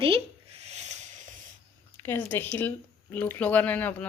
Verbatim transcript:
দি cash দেখি লোভ লগা নাই ন আপোনাৰ